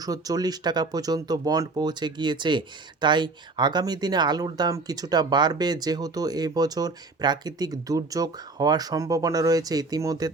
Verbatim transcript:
দুশো চল্লিশ টাকা পর্যন্ত বন্ড পৌঁছে গিয়েছে। তাই আগামী দিনে আলুর দাম কিছুটা বাড়বে, যেহেতু এই বছর প্রাকৃতিক দুর্যোগ হওয়ার সম্ভাবনা রয়েছে। ইতিমধ্যে